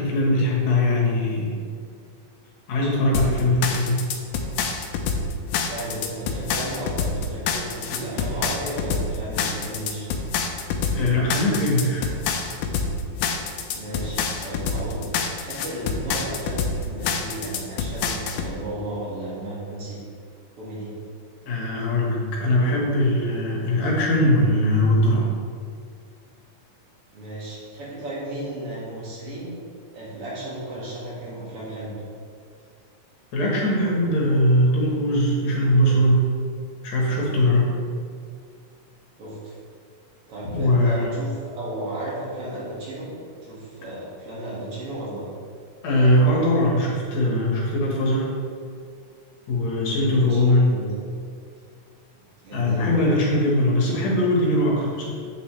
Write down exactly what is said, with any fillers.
الافلام بتحبها يعني عايز اتفرج على فيلم. آه، خلينا كده. آه، هقول لك انا بحب ال- الاكشن وال- والدراما. ماشي، تحب طيب مين ممثلين في الأكشن ممكن أرشح لك ليهم أفلام حلوة؟ في الاكشن بحب آه، توم كروز، ميشن امبوسيبل. مش عارف شفته ولا لا. شفت. طيب أنت و بتشوف أو عارف أفلام الباتشينو؟ تشوف آه، أفلام الباتشينو ولا؟ اه آه، طبعا شفت آه، شفت جاد فازر وسنت اوف ماشي، وومن. جامدين بحب أوي. الباتشينو جدا، بس بحب روبرت دينيرو اكتر بصراحه.